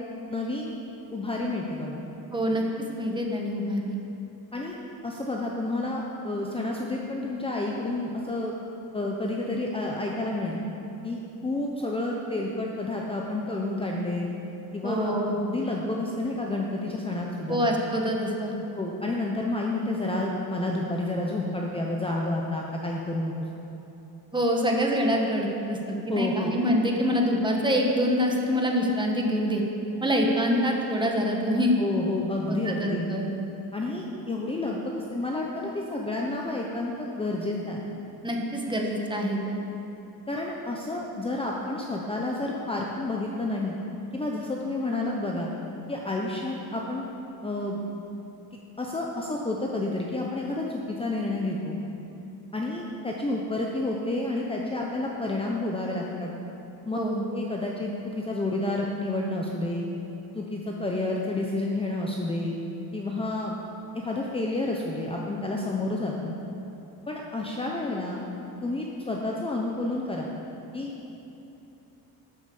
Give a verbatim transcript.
नवी उभारी मिळते बघा. हो, नक्कीच मिळते त्याने उभारी. आणि असं बघा तुम्हाला अ, सणासुदीत पण तुमच्या आईकडून असं अ, कधी-कधी अ, ऐकायला मिळेल, की खूप सगळं तेलकट पदार्थ आपण तळून काढले किंवा हो. अगदी लगबग असते नाही का गणपतीच्या सणात सुद्धा. हो, असतं तर तसं. हो आणि नंतर मग आई म्हणते, "जरा मला दुपारी जरा झोप काढू द्या गं, जा गं आता, आता काही करू नकोस." हो, सगळ्याच घरात घडत असतं, की हो, नाही का, हो. आई म्हणते, की "मला दुपारचा एक दोन तास तू मला विश्रांती घेऊ दे. मला एकांतात सोडा जरा तुम्ही." हो, हो. अगदी, होतं अगदी. तसं. आणि एवढी लगबग असते. मला वाटतं ना, की सगळ्यांना हा एकांत गरजेचा आहे. नक्कीच गरजेचं आहे ते. कारण असं जर आपण स्वतःला जर पारखून बघितलं नाही किंवा जसं तुम्ही म्हणालात बघा, की आयुष्यात आपण अ, की असं असं होतं कधीतरी, की आपण एखादा चुकीचा निर्णय घेतो आणि त्याची उपरती होते आणि त्याचे आपल्याला परिणाम भोगावे लागतात. मग हो. ते कदाचित चुकीचा जोडीदार निवडणं असू दे, चुकीचं करिअरचं डिसिजन घेणं असू दे किंवा एखादं फेल्युअर असू दे, आपण त्याला सामोरं जातो. पण अशा वेळेला तुम्ही स्वतःचं अनुकूलन करा, की